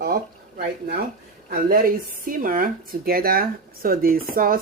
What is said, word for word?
up right now and let it simmer together so the sauce